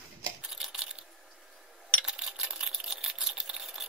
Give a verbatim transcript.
(no speech)